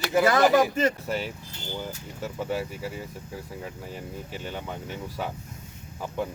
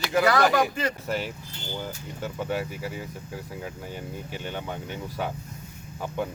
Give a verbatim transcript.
या बाबतीत साहेब व इतर पदाधिकारी व शेतकरी संघटना यांनी केलेल्या मागणीनुसार आपण